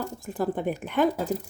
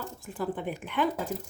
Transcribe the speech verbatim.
قلت لها بطبيعه الحال غادي